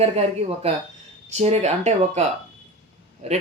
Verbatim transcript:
గారికి ఒక చీర అంటే ఒక